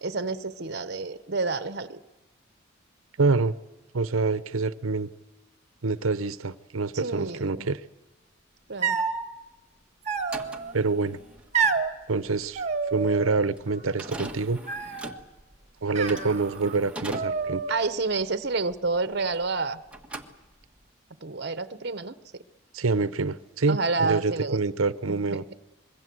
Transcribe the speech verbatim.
esa necesidad de, de darles algo. Claro, o sea, hay que ser también detallista con las personas que uno Sí, quiere. claro. Pero bueno, entonces fue muy agradable comentar esto contigo. Ojalá lo podamos volver a conversar pronto. Ay, sí, me dices si le gustó el regalo a, a tu, a- era tu prima, ¿no? Sí. Sí, a mi prima. Sí, yo Ojalá ya sí te le guste. comento a ver cómo me va.